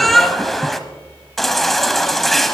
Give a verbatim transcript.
(no speech)